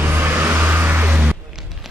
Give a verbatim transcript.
(no speech)